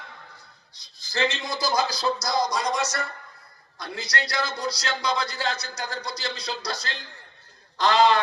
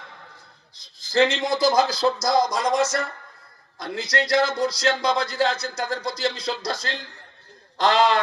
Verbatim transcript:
শ্রেণীমত ভাবে শ্রদ্ধা ভালোবাসা। আর নিচেই যারা বর্ষিয়ান বাবাজিরা আছেন তাদের প্রতি আমি শ্রদ্ধাশীল। আর